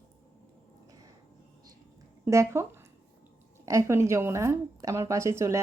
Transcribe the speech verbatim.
দেখো এখনই যমুনা আমার পাশে চলে